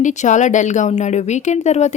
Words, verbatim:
చాలా డల్ గా ఉన్నాడు. వీకెండ్ తర్వాత